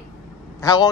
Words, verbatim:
How long